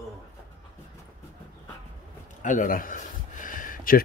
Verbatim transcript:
Allora,